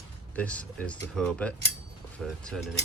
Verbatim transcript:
This is the hoe bit for turning it